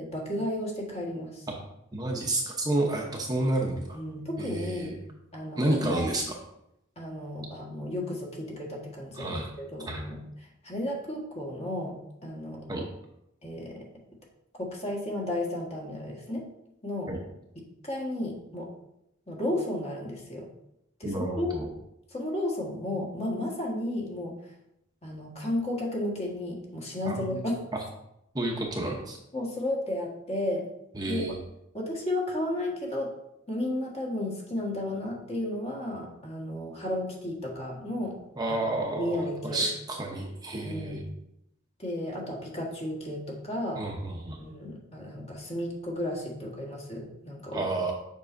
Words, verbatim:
爆買いをして帰ります。あ、マジっすか。そう、やっぱそうなるんだ。うん、特に、えー、あの何買うんですか？あのあもうよくぞ聞いてくれたって感じなんですけど、あの羽田空港の、あの、はい、えー、国際線はだいさんターミナルですねのいっかいにもうローソンがあるんですよ。でそのそのローソンも、ま、まさにもうあの観光客向けにもう品揃えがそういうことなんです。もう揃ってあって、えー、私は買わないけどみんな多分好きなんだろうなっていうのはあのハローキティとかのお土産系、確かに、えー、であとはピカチュウ系とか、うんうんうん、うん、あなんかすみっこ暮らしってわかります？なんかあ